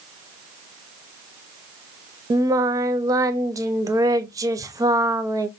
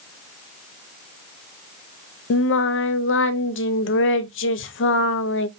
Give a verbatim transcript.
My London Bridge is falling.